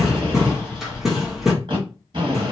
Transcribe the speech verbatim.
(no speech)